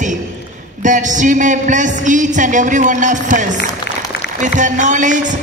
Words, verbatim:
that she may bless each and every one of us with her knowledge